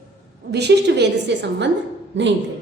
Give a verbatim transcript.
विशिष्ट वेद से संबंध नहीं थे।